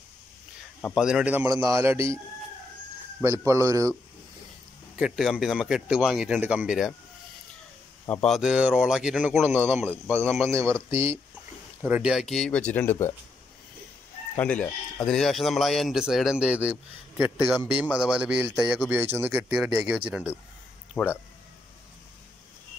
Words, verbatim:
അപ്പോൾ അതിനുവേണ്ടി നമ്മൾ നാലടി വലിപ്പമുള്ള ഒരു കെട്ട് കമ്പി നമ്മൾ കെട്ട് വാങ്ങിയിട്ടുണ്ട് കമ്പിരെ. അപ്പോൾ അത് റോളാക്കിയിട്ടാണ് കൊണ്ടുവന്നത് നമ്മൾ. അപ്പോൾ അത് നമ്മൾ നിവർത്തി റെഡിയാക്കി വെച്ചിട്ടുണ്ട്. ഇപ്പോൾ കണ്ടില്ലേ? അതിനുശേഷം നമ്മൾ ആ എൻഡ് സൈഡ് എന്ത് ചെയ്ത് കെട്ട് കമ്പിയും അതുപോലെ വീൽ ടൈയൊക്കെ ഉപയോഗിച്ചൊന്ന് കെട്ടി റെഡിയാക്കി വെച്ചിട്ടുണ്ട് ഇവിടെ.